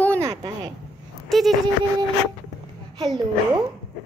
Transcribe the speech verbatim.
Phone आता है। Hello